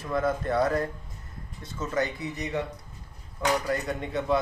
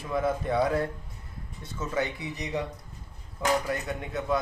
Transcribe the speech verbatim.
हमारा तैयार है, इसको ट्राई कीजिएगा और ट्राई करने के बाद